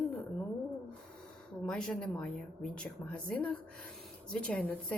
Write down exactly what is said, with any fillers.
ну, майже немає в інших магазинах. Звичайно, це